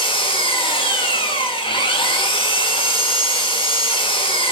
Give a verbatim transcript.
(no speech)